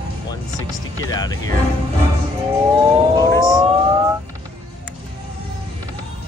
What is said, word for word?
one sixty, get out of here. Bonus.